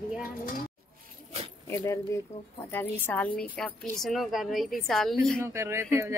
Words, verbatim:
दिया हमने। इधर देखो पता नहीं सालनी का पीसनो कर रही थी, सालनी कर रहे थे।